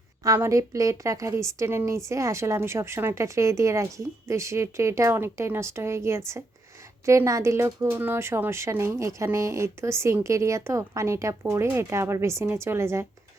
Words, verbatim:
আমার এই প্লেট রাখার স্ট্যান্ডের নিচে আসলে আমি সবসময় একটা ট্রে দিয়ে রাখি, তো সেই ট্রেটা অনেকটাই নষ্ট হয়ে গিয়েছে। ট্রে না দিলেও কোনো সমস্যা নেই, এখানে এই তো সিঙ্ক এরিয়া তো পানিটা পড়ে এটা আবার বেসিনে চলে যায়,